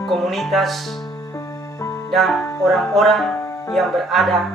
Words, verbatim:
komunitas dan orang-orang yang berada